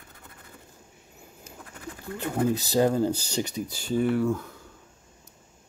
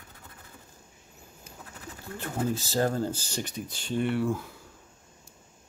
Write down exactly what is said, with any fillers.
twenty-seven and sixty-two.